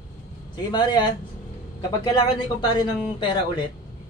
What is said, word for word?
Sige, Mare, ha. Kapag kailangan ni kumpare ng pera ulit,